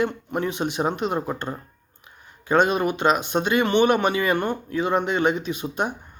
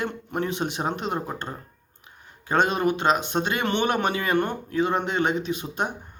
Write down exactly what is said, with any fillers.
ಮನವಿ ಸಲ್ಲಿಸ್ಯಾರ ಅಂತ ಇದರ ಕೊಟ್ಟರು. ಕೆಳಗದ್ರ ಉತ್ತರ, ಸದರಿ ಮೂಲ ಮನವಿಯನ್ನು ಇದರೊಂದಿಗೆ ಲಗತ್ತಿಸುತ್ತಾ